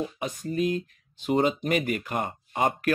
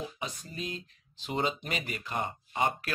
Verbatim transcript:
असली सूरत में देखा। आपके